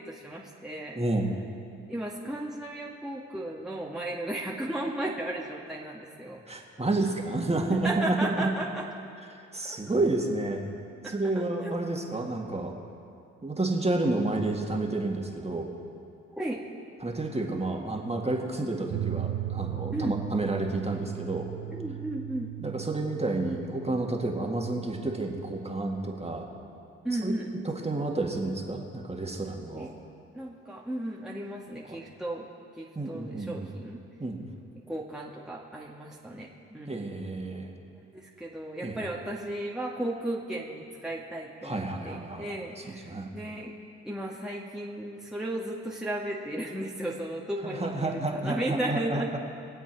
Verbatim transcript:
としまして、今スカンジナビア航空のマイルがひゃくまんマイルある状態なんですよ。マジですか？すごいですね。それはあれですか？なんか私 ジャル のマイレージ貯めてるんですけど、はい。貯めてるというか、まあまあ、まあ、外国住んでた時はあのたま、貯められていたんですけど、なんかそれみたいに他の例えば Amazon ギフト券に交換とか、そういう特典はあったりするんですか？なんかレストランの。なんか、うん、ありますね。ギフト、ギフトで商品交換とかありましたね。うん、えー、ですけど、やっぱり私は航空券に使いたいと思っていて、で、今最近それをずっと調べているんですよ。そのどこに行けるかなみたいな。